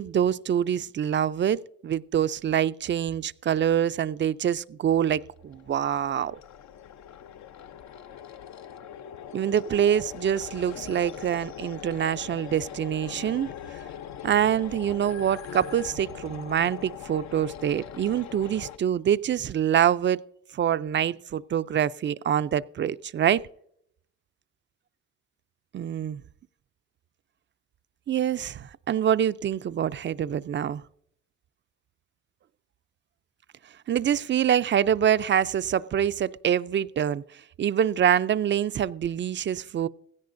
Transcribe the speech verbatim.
Those stories love it with those light change colors and they just go like wow. Even the place just looks like an international destination. And you know what? Couples take romantic photos there. Even tourists too. They just love it for night photography on that bridge, right? Mm. Yes. And what do you think about Hyderabad now? And I just feel like Hyderabad has a surprise at every turn. Even random lanes have delicious food.